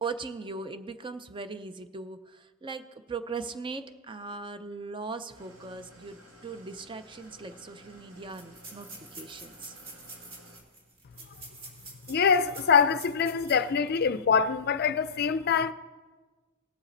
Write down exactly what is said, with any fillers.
watching you, it becomes very easy to like procrastinate or lose focus due to distractions like social media or notifications. Yes, self discipline is definitely important, but at the same time,